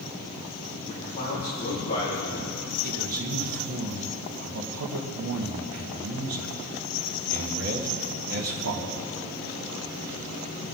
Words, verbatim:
Clouds float by them. It was in the form of a public warning and music, and read as follows.